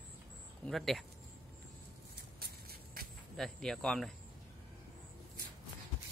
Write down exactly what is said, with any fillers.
cũng rất đẹp. Đây đỉa con này.